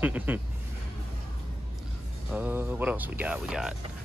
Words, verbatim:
uh, what else we got? We got